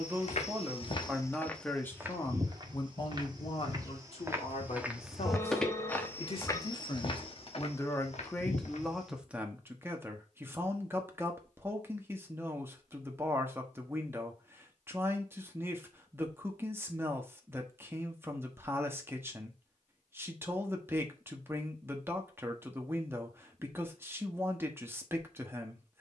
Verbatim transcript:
Although swallows are not very strong when only one or two are by themselves, it is different when there are a great lot of them together. He found Gub-Gub poking his nose through the bars of the window, trying to sniff the cooking smells that came from the palace kitchen. She told the pig to bring the doctor to the window because she wanted to speak to him.